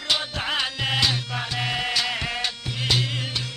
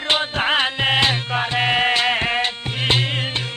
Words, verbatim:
(no speech)